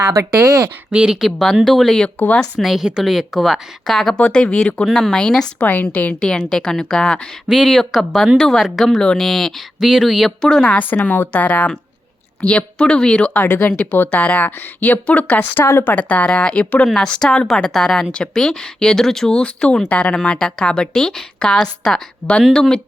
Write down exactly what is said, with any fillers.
కాబట్టే వీరికి బంధువులు ఎక్కువ, స్నేహితులు ఎక్కువ. కాకపోతే వీరికున్న మైనస్ పాయింట్ ఏంటి అంటే కనుక వీరి యొక్క బంధువర్గంలోనే వీరు ఎప్పుడు నాశనం అవుతారా, ఎప్పుడు వీరు అడుగంటిపోతారా, ఎప్పుడు కష్టాలు పడతారా, ఎప్పుడు నష్టాలు పడతారా అని చెప్పి ఎదురు చూస్తూ ఉంటారనమాట. కాబట్టి కాస్త బంధుమి